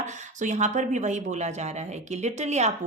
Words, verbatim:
सो यहाँ पर भी वही बोला जा रहा है कि लिटरली आप